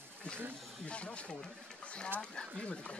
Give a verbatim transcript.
Is het? Je s'nachts geworden? Ja. Hier met de kop.